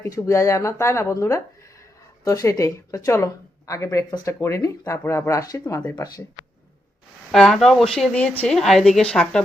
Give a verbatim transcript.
কিছু বোঝা যায় না, তাই না বন্ধুরা? তো সেটাই। তো চলো আগে ব্রেকফাস্টটা করে নিই, তারপরে আবার আসছি তোমাদের পাশে। রান্নাটাও বসিয়ে দিয়েছি, আর এদিকে শাকটা